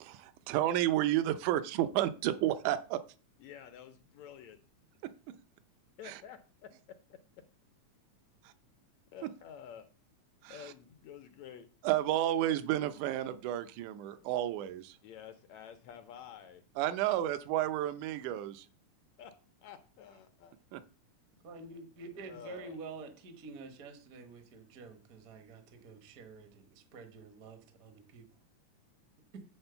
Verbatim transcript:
Tony, were you the first one to laugh? Yeah, that was brilliant. uh, that was great. I've always been a fan of dark humor, always. Yes, as have I. I know, that's why we're amigos. Klein, you, you did very well at teaching us yesterday with your joke, because I got to go share it and spread your love to other people.